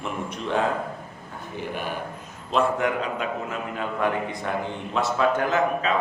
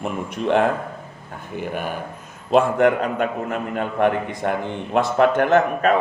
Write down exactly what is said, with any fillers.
menuju akhirat. Wahdar antakuna minal farikisani, waspadalah engkau